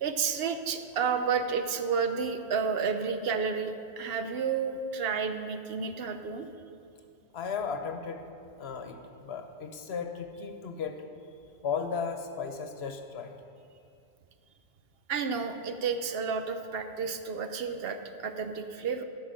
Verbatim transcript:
It's rich, uh, but it's worthy uh, every calorie. Have you tried making it at home? I have attempted uh, it, but it's uh, tricky to get all the spices just right. I know it takes a lot of practice to achieve that authentic flavor.